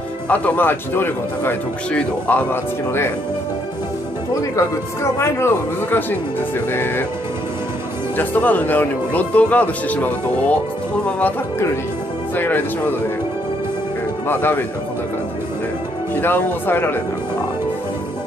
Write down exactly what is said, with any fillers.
あとまあ機動力の高い特殊移動、アーマー付きのね、とにかく捕まえるのが難しいんですよね。ジャストガードになるにもロッドをガードしてしまうとそのままタックルにつなげられてしまうので、えー、まあダメージはこんな感じですね。被弾を抑えられる中